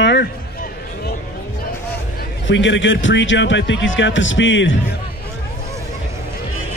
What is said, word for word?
If we can get a good pre-jump, I think he's got the speed.